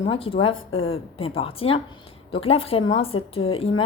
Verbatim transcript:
qui doivent euh, ben, partir. Donc là, vraiment, cette euh, image